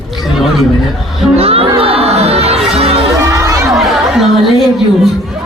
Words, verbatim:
ร้อนอยู่ไหมเนี่ยรอเลขอยู่